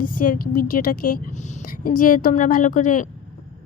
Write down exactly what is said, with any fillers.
দিচ্ছি আর কি ভিডিওটাকে, যে তোমরা ভালো করে